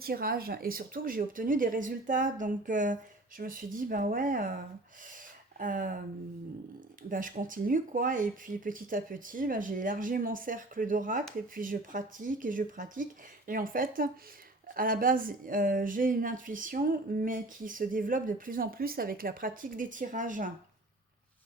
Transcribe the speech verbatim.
tirage. Et surtout que j'ai obtenu des résultats. Donc, euh, je me suis dit, ben ouais, euh, euh, ben je continue, quoi. Et puis, petit à petit, ben, j'ai élargi mon cercle d'oracle. Et puis, je pratique et je pratique. Et en fait, à la base, euh, j'ai une intuition, mais qui se développe de plus en plus avec la pratique des tirages.